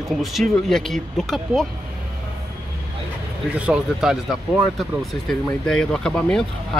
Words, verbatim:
combustível. E aqui do capô, veja só os detalhes da porta para vocês terem uma ideia do acabamento.